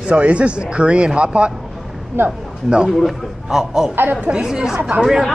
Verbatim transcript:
So is this Korean hot pot? No. No. Oh, oh. This is Korean